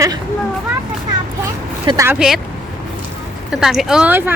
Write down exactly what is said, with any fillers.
ฮะหรือว่าสตาร์เพชรสตาร์เพชรสตาร์เพชรเอ้ย